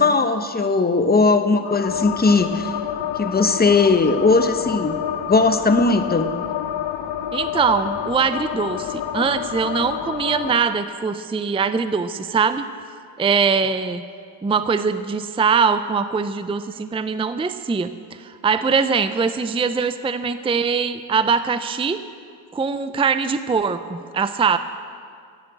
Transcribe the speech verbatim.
sorte ou, ou alguma coisa assim que, que você hoje assim gosta muito? Então, o agridoce. Antes eu não comia nada que fosse agridoce, sabe? É, uma coisa de sal com uma coisa de doce assim para mim não descia. Aí, por exemplo, esses dias eu experimentei abacaxi com carne de porco assado.